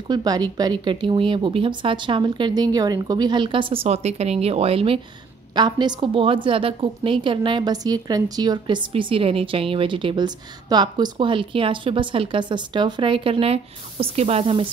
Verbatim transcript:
बिल्कुल बारीक बारीक कटी हुई हैं वो भी हम साथ शामिल कर देंगे और इनको भी हल्का सा सौते करेंगे ऑयल में। आपने इसको बहुत ज़्यादा कुक नहीं करना है, बस ये क्रंची और क्रिस्पी सी रहनी चाहिए वेजिटेबल्स। तो आपको इसको हल्की आंच पे बस हल्का सा स्टर फ्राई करना है। उसके बाद हम